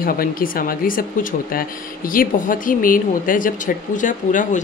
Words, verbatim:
हवन की सामग्री सब कुछ होता है। ये बहुत ही मेन होता है जब छठ पूजा पूरा हो